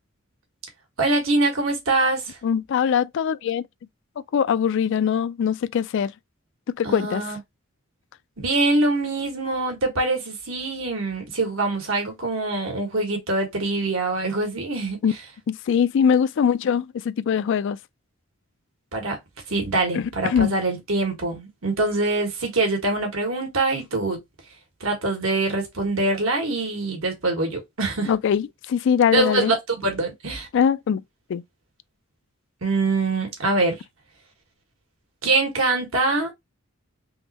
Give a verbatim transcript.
Hola Gina, ¿cómo estás? Mm, Paula, ¿todo bien? Un poco aburrida, ¿no? No sé qué hacer. ¿Tú qué cuentas? Ah, bien, lo mismo. ¿Te parece si, mm, si jugamos algo como un jueguito de trivia o algo así? Mm, Sí, sí, me gusta mucho ese tipo de juegos. Para, sí, dale, para pasar el tiempo. Entonces, si quieres, yo te hago una pregunta y tú tratas de responderla y después voy yo. Ok, sí, sí, dale, Después dale. vas tú, perdón. Ah, mm, sí. Mm, a ver, ¿quién canta?